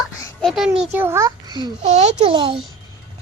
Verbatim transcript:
একটু নিচু হ এই চলে আই